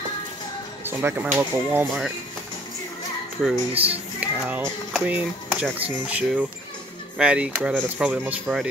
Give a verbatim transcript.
So I'm back at my local Walmart. Cruz, Cal, Queen, Jackson, Shu, Maddie, Greta. That's probably almost Friday.